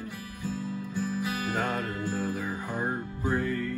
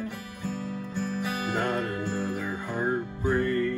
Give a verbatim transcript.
Not another heartbreak.